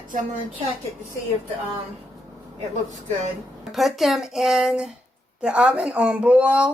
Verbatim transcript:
So I'm going to check it to see if the, um, it looks good. Put them in the oven on boil.